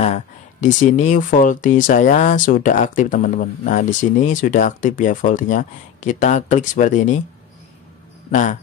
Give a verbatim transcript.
Nah, di sini Volti saya sudah aktif teman-teman. Nah, di sini sudah aktif ya Voltinya. Kita klik seperti ini. Nah,